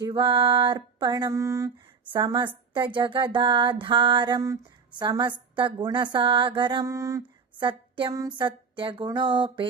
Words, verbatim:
शिवार्पणं समस्तजगदाधारं समस्तगुणसागरं सत्यं सत्यगुणोपे